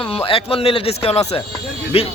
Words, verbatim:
এক মন নিলে ডিসকাউন্ট আছে।